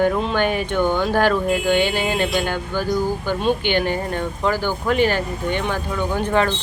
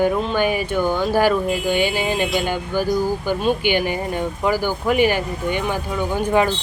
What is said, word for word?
રૂમમાં જો અંધારું છે તો એને હે ને પહેલાં બધું ઉપર મૂકી અને હે ને પડદો ખોલી નાખી તો એમાં થોડુંક અંજવાળું